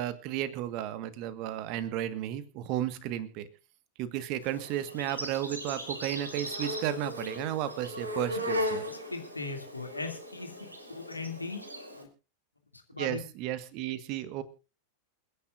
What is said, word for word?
Create होगा मतलब Android में ही होम स्क्रीन पे। क्योंकि सेकंड स्पेस में आप रहोगे तो आपको कहीं न कहीं स्विच करना पड़ेगा ना वापस से फर्स्ट स्पेस में। यस, यस, ई सी ओ